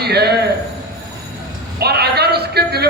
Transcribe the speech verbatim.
है और अगर उसके दिल